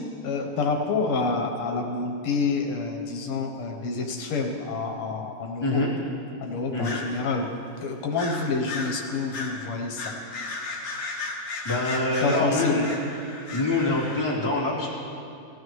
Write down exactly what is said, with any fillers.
Euh, par rapport à, à la montée, euh, disons, euh, des extrêmes en, en- en Europe, Mhm. en Europe en Mhm. général, que- comment vous les jeunes, est-ce que vous voyez ça? Ben, Pas euh, nous, forcément. nous, on est en plein dans là,